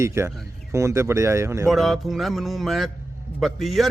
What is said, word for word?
ਠੀਕ ਹੈ ਫੋਨ ਤੇ ਬੜੇ ਆਏ ਹੋਣੇ ਬੜਾ ਫੋਨ ਹੈ ਮੈਨੂੰ ਮੈਂ ਬੱਤੀ ਹਜ਼ਾਰ